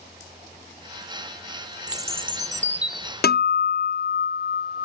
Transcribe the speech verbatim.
(no speech)